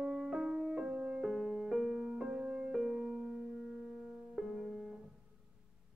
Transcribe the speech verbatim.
(no speech)